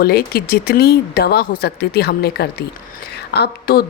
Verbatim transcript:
बोले कि जितनी दवा हो सकती थी हमने कर दी, अब तो